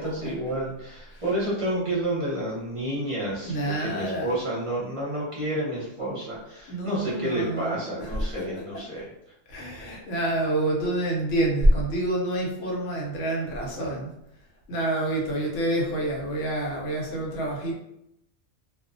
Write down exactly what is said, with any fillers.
Es igual. Por eso tengo que ir donde las niñas, porque mi Nah, esposa no, no, no quiere mi esposa. No sé qué le no. pasa, no sé, no sé. Nada, porque tú no entiendes. Contigo no hay forma de entrar en razón. Nada, Huguito, yo te dejo ya. Voy a, voy a hacer un trabajito.